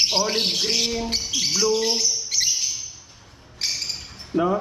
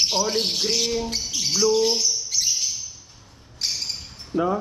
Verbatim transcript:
olive green, blue, no?